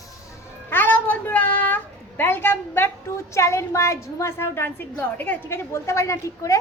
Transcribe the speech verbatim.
Hello বন্ধুরা, welcome back to channel my Jhuma Sau dancing blog. ঠিক আছে ঠিক আছে বলতে পারি না ঠিক করে।